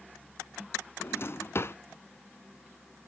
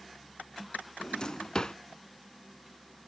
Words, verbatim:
(no speech)